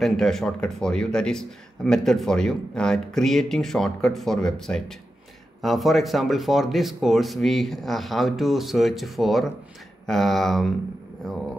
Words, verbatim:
patent uh, shortcut for you, that is a method for you, uh, creating shortcut for website. Uh, for example, for this course we uh, have to search for um,